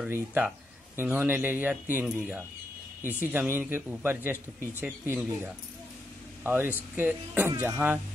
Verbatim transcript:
रीता, इन्होंने ले लिया तीन बीघा इसी ज़मीन के ऊपर जस्ट पीछे तीन बीघा और इसके जहाँ